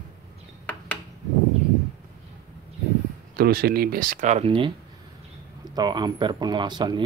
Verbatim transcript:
Terus ini base current-nya atau ampere pengelasannya.